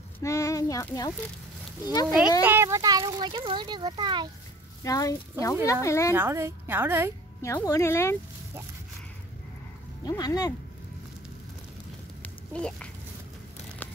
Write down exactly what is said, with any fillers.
Nè, nhổ nhổ cái. Nó bị tê bữa tay luôn rồi, chút nữa đi bữa tay. Rồi, nhổ cái đất này lên. Nhổ đi, nhổ đi. Nhổ bụi này lên. Dạ. Nhổ mạnh lên. Dạ.